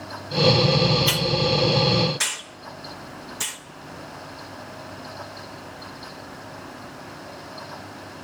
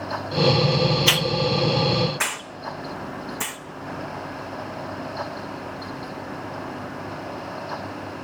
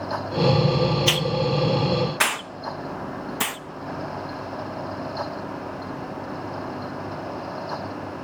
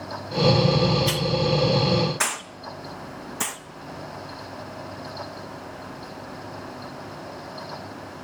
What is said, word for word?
(no speech)